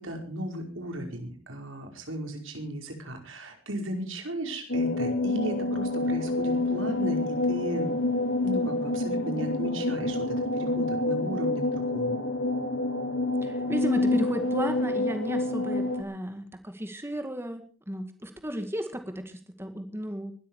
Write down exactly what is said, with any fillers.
Это новый уровень, а, в своем изучении языка. Ты замечаешь это или это просто происходит плавно, и ты, ну, как бы абсолютно не отмечаешь вот этот переход от одного уровня к другому? Видимо, это переходит плавно, и я не особо это так афиширую. Ну, в тоже есть какое-то чувство, да, у ну